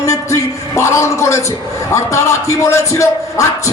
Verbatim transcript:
নেত্রী পালন করেছে। আর তারা কি বলেছিল, আচ্ছা